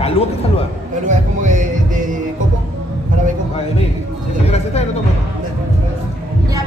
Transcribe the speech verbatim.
¿Calúa qué es calúa? Calúa es como de, de coco, jarabe de coco. Ah, de maíz. Si se quiere receta, yo lo tomo.